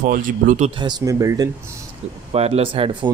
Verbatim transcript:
four G Bluetooth है इसमें built in, wireless headphone